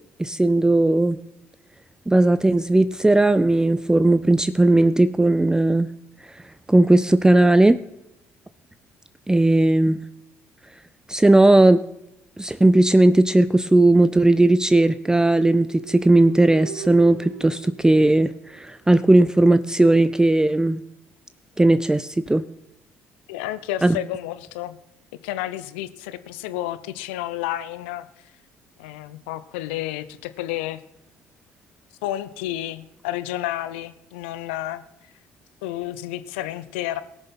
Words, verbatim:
essendo basata in Svizzera, mi informo principalmente con, eh, con questo canale e se no semplicemente cerco su motori di ricerca le notizie che mi interessano piuttosto che alcune informazioni che, che necessito. Anche io Ah, seguo molto i canali svizzeri, proseguo Ticino Online, eh, un po' quelle, tutte quelle fonti regionali, non eh, su Svizzera intera.